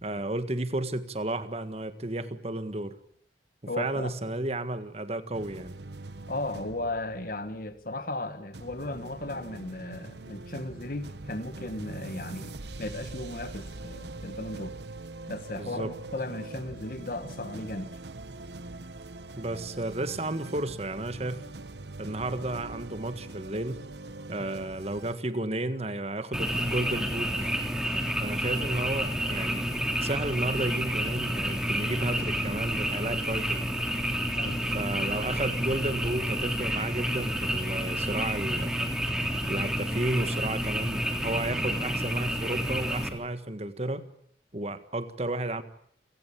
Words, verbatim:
آه، قلت دي فرصة صلاح بقى ان هو يبتدي ياخد بالون دور. هو وفعلا بصراحة السنة دي عمل اداء قوي يعني. اه هو يعني بصراحة هو لولا ان هو طلع من من الشامبيونز ليج كان ممكن يعني ما يبقاش له منافس في البالون دور. بس حوار بالظبط. طلع من الشامبيونز ليج ده اثر عليه جامد. بس لسه عنده فرصة، يعني انا شايف النهاردة عنده ماتش بالليل. آه لو جاب فيه جونين هياخد الجولدن بوت. انا شايف ان هو يعني سهل النهارده يجيب جونين، يمكن يجيب هاتريك كمان بالهلاك برضه. فلو اخد جولدن بوت هتفرق معاه جدا في صراع الهدافين، وصراع كمان هو هياخد احسن واحد في اوروبا واحسن واحد في انجلترا واكتر واحد عمل